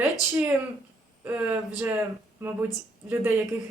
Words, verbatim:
Речі, вже, мабуть, людей, яких